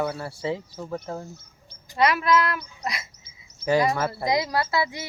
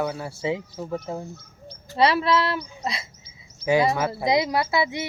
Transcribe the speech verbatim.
બતાવવાના છે શું બતાવવાનું? રામ રામ, જય માતા, જય માતાજી.